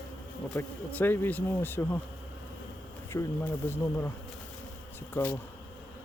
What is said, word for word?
Отак, оцей візьму ось його. Чую, він в мене без номера. Цікаво.